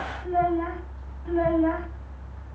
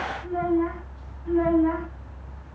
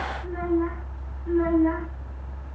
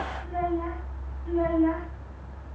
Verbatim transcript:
la la la la